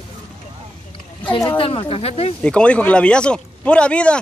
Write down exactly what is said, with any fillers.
¿Y cómo dijo que clavillazo? ¡Pura vida!